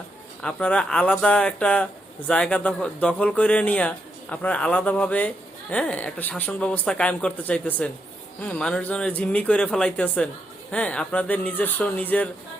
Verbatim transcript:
আপনারা আলাদা একটা জায়গা দখল করে নিয়ে আপনারা আলাদাভাবে হ্যাঁ একটা শাসন ব্যবস্থা কায়েম করতে চাইতেছেন, হুম মানুষজনের জিম্মি করে ফেলাইতেছেন। হ্যাঁ আপনাদের নিজস্ব নিজের